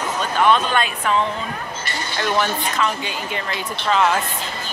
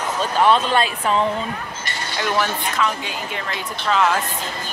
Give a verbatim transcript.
with all the lights on. Everyone's congregating, getting ready to cross.